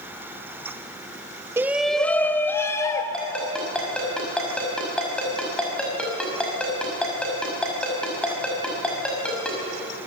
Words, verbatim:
(no speech)